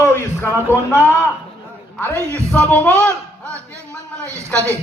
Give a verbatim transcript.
इसका ना दोन ना अरे हिस्सा बोमल हा ते मन मला इसका दे